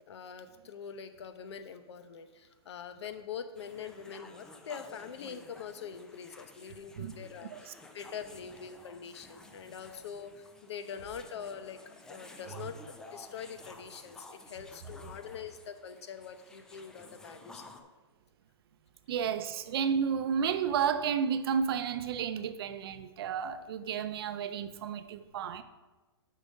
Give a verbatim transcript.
uh, through like uh, women empowerment. Uh, when both men and women work, their family income also increases, leading to their uh, better living condition. And also, they do not uh, like uh, does not destroy the traditions. It helps to modernize the culture while keeping uh, the values alive. Yes, when women work and become financially independent, uh, you gave me a very informative point.